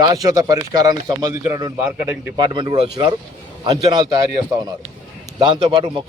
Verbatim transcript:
శాశ్వత పరిష్కారానికి సంబంధించినటువంటి మార్కెటింగ్ డిపార్ట్మెంట్ కూడా వచ్చినారు, అంచనాలు తయారు చేస్తూ ఉన్నారు. దాంతోపాటు